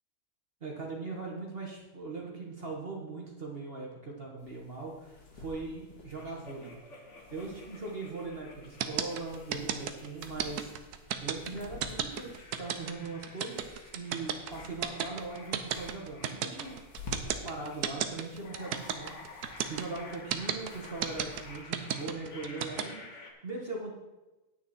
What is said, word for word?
A academia vale muito, mas eu lembro que me salvou muito também uma época que eu tava meio mal, foi jogar vôlei. Eu tipo, joguei vôlei na época de escola, mas eu já era assim, tava jogando umas coisas e passei numa quadra lá e vi que tava jogando. Parado lá, também tinha uma coisa. Se jogava um pouquinho, o pessoal era muito de boa, né, correu lá. Mesmo se eu